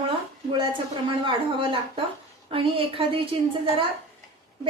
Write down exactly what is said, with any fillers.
गुळाचं प्रमाण वाढवावं लागतं आणि एखादी चिंच जरा